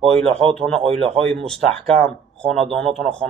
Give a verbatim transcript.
اویلهاتون اویله های مستحکم، خانداناتون